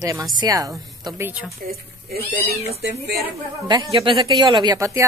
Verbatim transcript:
Demasiado, estos bichos. Este niño está enfermo. ¿Ves? Yo pensé que yo lo había pateado.